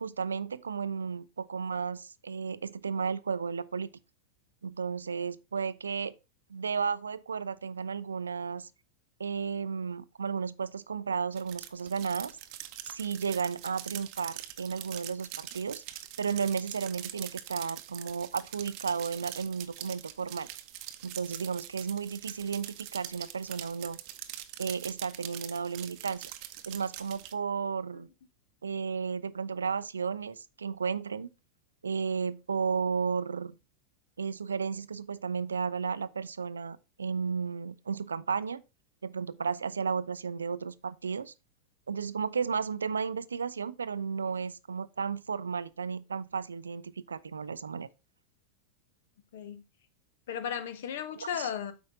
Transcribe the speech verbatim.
justamente como en un poco más eh, este tema del juego de la política. Entonces, puede que debajo de cuerda tengan algunas, em, como algunos puestos comprados, algunas cosas ganadas, si llegan a triunfar en alguno de los dos partidos, pero no necesariamente tiene que estar como adjudicado en, la- en un documento formal. Entonces, digamos que es muy difícil identificar si una persona o no eh, está teniendo una doble militancia. Es más como por eh, de pronto grabaciones que encuentren, eh, por eh, sugerencias que supuestamente haga la, la persona en, en su campaña, de pronto para hacia hacia la votación de otros partidos. Entonces, como que es más un tema de investigación, pero no es como tan formal y tan, tan fácil de identificar, digámoslo de esa manera. Ok. Pero para, me genera mucha